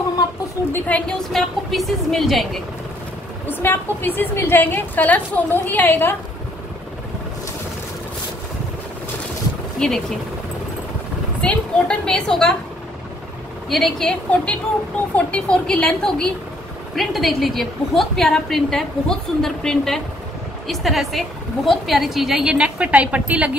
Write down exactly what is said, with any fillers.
हम आपको सूट दिखाएंगे उसमें आपको पीसेस मिल जाएंगे, उसमें आपको पीसेस मिल जाएंगे। कलर सोलो ही आएगा। ये देखिए सेम कॉटन बेस होगा। ये देखिए बयालीस टू चौवालीस की लेंथ होगी। प्रिंट देख लीजिए, बहुत प्यारा प्रिंट है, बहुत सुंदर प्रिंट है। इस तरह से बहुत प्यारी चीज है। ये नेक पे टाई पट्टी लगी